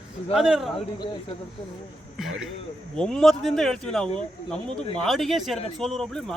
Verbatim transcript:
ಆದರೆ ಒಮ್ಮತದಿಂದ ಹೇಳ್ತೀವಿ ನಾವು, ನಮ್ಮದು ಮಾಡಿಗೆ ಸೇರ್ಬೇಕು. ಸೋಲೂರು ಹೋಬಳಿ